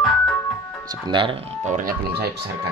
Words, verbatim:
Sebentar, powernya belum saya besarkan.